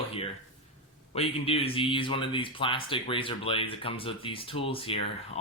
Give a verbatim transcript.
here. What you can do is you use one of these plastic razor blades that comes with these tools here.